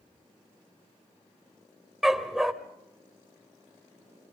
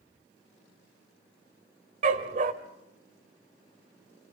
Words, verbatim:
(no speech)